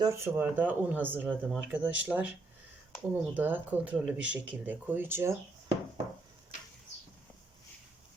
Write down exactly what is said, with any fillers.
dört su bardağı un hazırladım arkadaşlar. Unumu da kontrollü bir şekilde koyacağım.